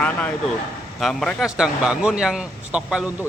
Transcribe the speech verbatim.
Mana itu? Nah, mereka sedang bangun yang stockpile untuk